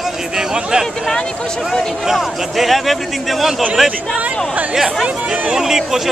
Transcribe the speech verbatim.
They want that. But they have everything they want already. Yeah. The only kosher